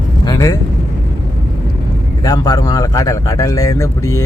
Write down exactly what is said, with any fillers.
and இதான் பாருங்க அவங்கள காட்டல் கடல்ல இருந்து இப்படியே